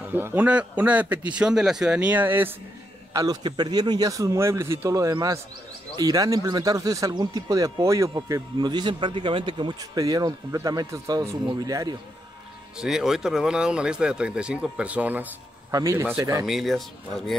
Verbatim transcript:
Uh-huh. Una, una petición de la ciudadanía es a los que perdieron ya sus muebles y todo lo demás, ¿irán a implementar ustedes algún tipo de apoyo? Porque nos dicen prácticamente que muchos perdieron completamente todo su uh-huh. mobiliario. Sí, ahorita me van a dar una lista de treinta y cinco personas, familias, más familias, más bien.